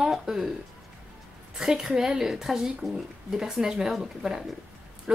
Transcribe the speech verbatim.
euh, très cruel, euh, tragique, où des personnages meurent, donc voilà, le